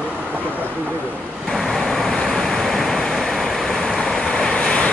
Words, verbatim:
(no speech)